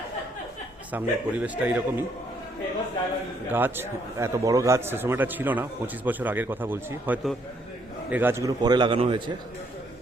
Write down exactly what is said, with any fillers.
সামনের পরিবেশটা এইরকমই, গাছ এত বড় গাছ সে সময়টা ছিল না, পঁচিশ বছর আগের কথা বলছি, হয়তো এই গাছগুলো পরে লাগানো হয়েছে।